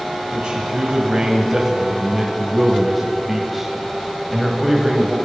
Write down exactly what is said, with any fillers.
and she drew the rein definitely amid the wilderness of beaks. In her quavering